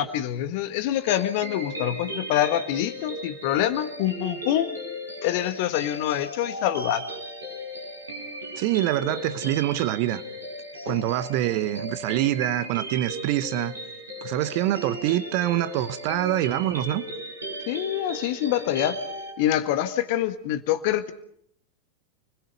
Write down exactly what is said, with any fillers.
rápido. Eso, eso es lo que a mí más me gusta. Lo puedes preparar rapidito, sin problema. Pum, pum, pum. Ya tienes tu desayuno hecho y saludable. Sí, la verdad te facilitan mucho la vida. Cuando vas de, de salida, cuando tienes prisa, pues sabes que una tortita, una tostada y vámonos, ¿no? Sí, así, sin batallar. Y me acordaste, Carlos, me toca